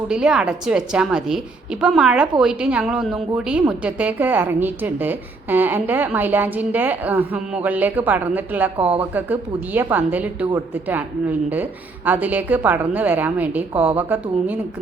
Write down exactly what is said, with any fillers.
മൂടിൽ അടച്ചു വെച്ചാൽ മതി. ഇപ്പം മഴ പോയിട്ട് ഞങ്ങൾ ഒന്നും കൂടി മുറ്റത്തേക്ക് ഇറങ്ങിയിട്ടുണ്ട്. എൻ്റെ മൈലാഞ്ചിൻ്റെ മുകളിലേക്ക് പടർന്നിട്ടുള്ള കോവക്കക്ക് പുതിയ പന്തലിട്ട് കൊടുത്തിട്ടുണ്ട്, അതിലേക്ക് പടർന്ന് വരാൻ വേണ്ടി. കോവക്ക തൂങ്ങി നിൽക്കുന്ന